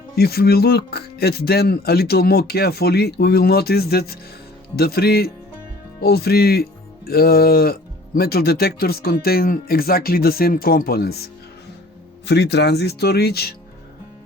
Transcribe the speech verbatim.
If we look at them a little more carefully, we will notice that the three, all three uh, metal detectors contain exactly the same components. Three transistors each,